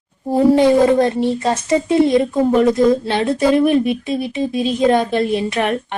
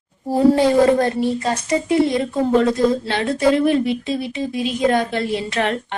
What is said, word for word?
உன்னை ஒருவர் நீ கஷ்டத்தில் இருக்கும் பொழுது நடுத்தெருவில் விட்டு விட்டு பிரிகிறார்கள் என்றால்